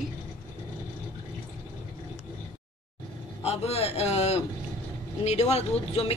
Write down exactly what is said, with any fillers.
अब निडो वाला दूध जो मैं